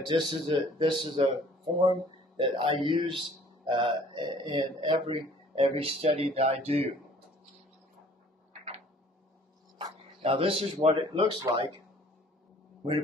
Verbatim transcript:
This is a this is a form that I use uh, in every every study that I do. Now this is what it looks like